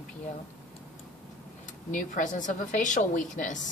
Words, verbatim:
P O. New presence of a facial weakness.